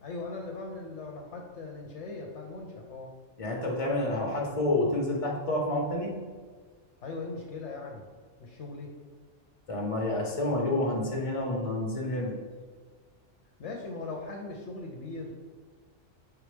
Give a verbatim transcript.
ايوه انا اللي بعمل اللوحات الانشائيه بتاع المنشا اه. يعني انت بتعمل لوحات فوق وتنزل تحت تقف معاهم تاني؟ ايوه ايه المشكله يعني؟ مش شغلي. طب ما يقسموا يجيبوا مهندسين هنا ومهندسين هنا. ماشي، ما هو لو حجم الشغل كبير